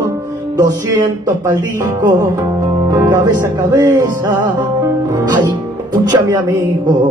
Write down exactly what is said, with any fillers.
doscientos palicos, cabeza a cabeza. Ay, pucha mi amigo,